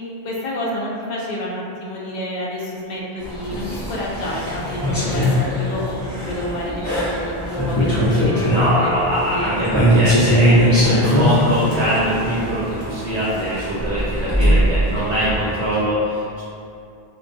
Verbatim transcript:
questa cosa non ti faceva un attimo dire: "Adesso smetto di" non ti scoraggiare no, nel Ma continuare a certo. fare quello quello che magari Ma certo, certo. No, no, a anche perché se nel fondo, grande o piccolo che tu sia, devi assolutamente capire che non hai controllo